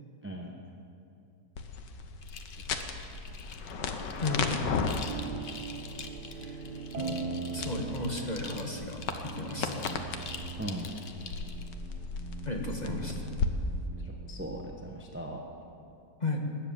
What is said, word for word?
Hmm.すごい面白い話が出ました。うん。ありがとうございました。こちらこそありがとうございました。はい。